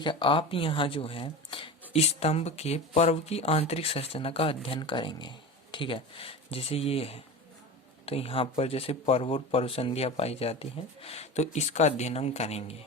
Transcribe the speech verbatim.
कि आप यहाँ जो है स्तंभ के पर्व की आंतरिक संरचना का अध्ययन करेंगे। ठीक है, जैसे ये है तो यहाँ पर जैसे पर्व और पर्व संधियाँ पाई जाती हैं तो इसका अध्ययन हम करेंगे।